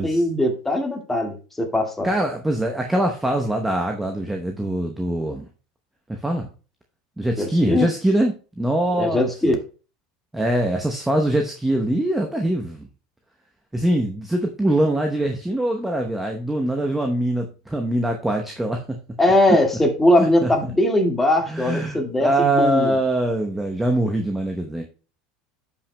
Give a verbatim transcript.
Tem detalhe a detalhe pra você passar. Cara, pois é, aquela fase lá da água, lá do, jet- do, do. Como é que fala? Do jet Jet ski? É jet ski? ski, né? É jet Nossa. ski. É, essas fases do jet ski ali é terrível. Assim, você tá pulando lá, divertindo, ô que maravilha. Aí do nada vem uma mina, uma mina aquática lá. É, você pula, a menina tá bem lá embaixo, a hora que você desce, pum. Ah, velho, já morri demais naquele tempo.